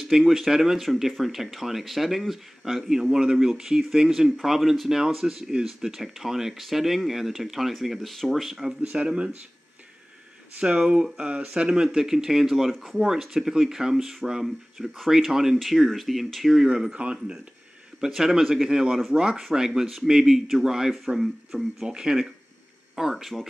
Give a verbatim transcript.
distinguish sediments from different tectonic settings. Uh, you know, one of the real key things in provenance analysis is the tectonic setting and the tectonic setting of the source of the sediments. So uh, sediment that contains a lot of quartz typically comes from sort of craton interiors, the interior of a continent. But sediments that contain a lot of rock fragments may be derived from, from volcanic arcs, volcanic